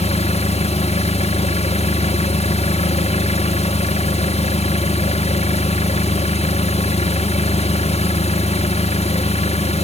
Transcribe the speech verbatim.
(no speech)